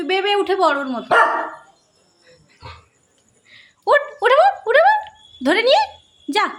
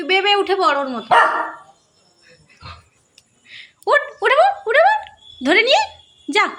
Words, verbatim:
বেবে উঠে পড় ওর মতো। উঠ উঠে পড় উঠে পড় ধরে নিয়ে যা।